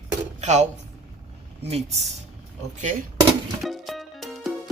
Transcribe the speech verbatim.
cow meats. Okay.